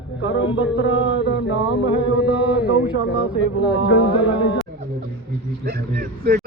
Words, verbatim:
ਕਰਮ ਬੱਤਰਾ ਦਾ ਨਾਮ ਹੈ ਉਹਦਾ, ਗਊਸ਼ਾਲਾ ਸੇਵਾ।